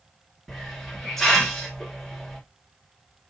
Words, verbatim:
(no speech)